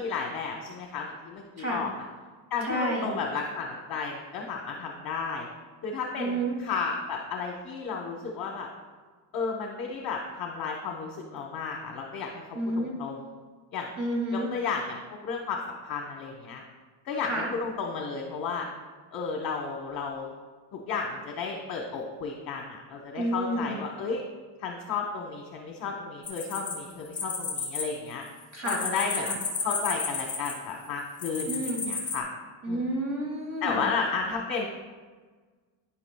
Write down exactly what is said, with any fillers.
มีหลายแบบใช่ไหมคะ อย่างที่เมื่อกี้ค่บะ อกอะ การใชที่ลง ๆ ่ แบบรักษาใจมันก็สามารถทำได้ คือถ้าเปอื็น อฮึ คา แบบอะไรที่เรารู้สึกว่าแบบ เออ มันไม่ได้แบบทำร้ายความรู้สึกเรามากอะ เราก็อยากให้เขาพูดตอือฮึ รง ๆ อย่าง อือฮึ ยกตัวอย่าง อย่างพวกเรื่องความสัมพันธ์ อะไรอย่างเงี้ย ก็อยากคใ่ห้พูดะ ตรง ๆ มาเลย เพราะว่า เออ เรา เรา ทุกอย่างมันจะได้เปิดอกคุยกันน่ะ เราจะไอด้ืเข้าใจว่า ม เฮ้ย ฉันชอบตรงนี้ ฉันไม่ชอบตรงนี้ เธอชอบตรงนี้ เธอไม่ชอบตรงนี้ อะไรอย่างเงี้ย คเราจะได้เหมื่ อนๆ เข้าใจกันและกันแบบมากขึ้น อืม อะไรอย่างเงี้ยค่ะ อือืม แต่ว่าแบม บ อะ ถ้าเป็น